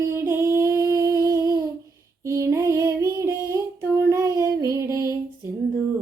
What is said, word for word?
ഇണയെവിടെ തുണയെവിടെ Sindhu